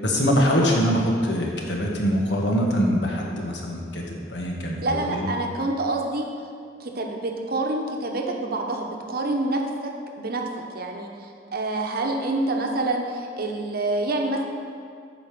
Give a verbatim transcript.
بس ما باحاولش إن أنا أحُط كتاباتي مقارنةً بحد مثلًا كاتب أيًا كان لا، لا، هو لأ، إيه. أنا كنت قصدي كتاب بتقارن كتاباتك ببعضها، بتقارن نَفْسك بنَفْسك، يعني آآ هل أنت مثلًا ال يعني مث